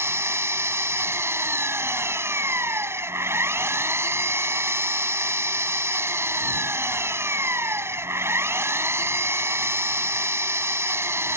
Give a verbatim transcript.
(no speech)